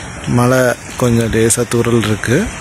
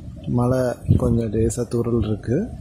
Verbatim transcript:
மழை கொஞ்சம் லேசாக தூறல் இருக்குது.